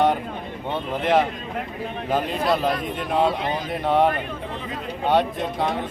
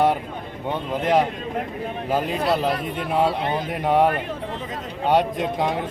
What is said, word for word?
ਬਹੁਤ ਵਧਿਆ। ਲਾਲੀ ਢਾਲਾ ਜੀ ਦੇ ਨਾਲ ਆਉਣ ਦੇ ਨਾਲ ਅੱਜ ਕਾਂਗਰਸ